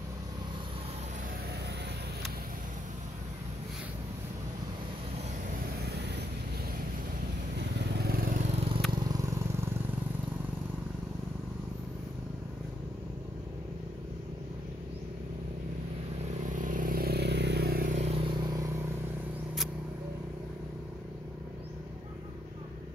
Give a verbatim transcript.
(no speech)